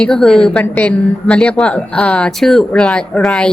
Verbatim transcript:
นี่ก็คือมันเป็นมันเรียกว่าเอ่อชื่อไรไร